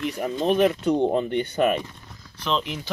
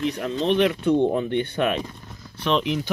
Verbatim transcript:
is another two on this side. So in